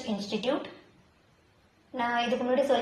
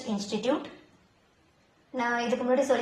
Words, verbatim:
Institute. நான் இதுக்கு முன்னாடி சொல்லி